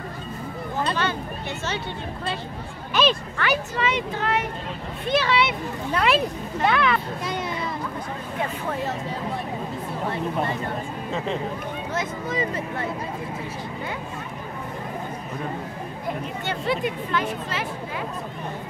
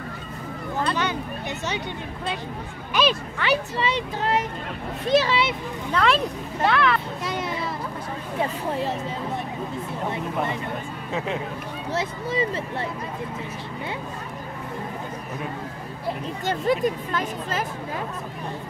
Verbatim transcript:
Oh Mann, der sollte den crashen müssen. Ey, eins, zwei, drei, vier Reifen. Nein, da. Ja, ja, ja. Pass auf, der Feuerwehrmann. Du bist so ein kleiner. Du hast null Mitleid mit dem Tisch, ne? Der wird den Fleisch crashen, ne?